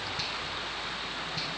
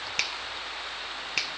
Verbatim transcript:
(no speech)